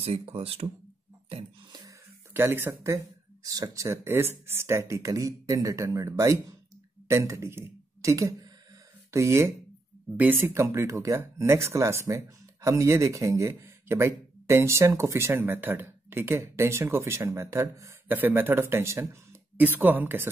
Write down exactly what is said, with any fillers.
is equals to ten. तो क्या लिख सकते हैं, structure is statically indeterminate by tenth degree. ठीक है, तो ये बेसिक कंप्लीट हो गया। नेक्स्ट क्लास में हम ये देखेंगे कि भाई टेंशन कोफिशिएंट मेथड, ठीक है, टेंशन कोफिशिएंट मेथड या फिर मेथड ऑफ टेंशन, इसको हम कैसे